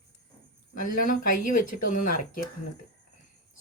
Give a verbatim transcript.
നല്ലോണം കൈ വെച്ചിട്ടൊന്ന് നിറയ്ക്കുക. എന്നിട്ട്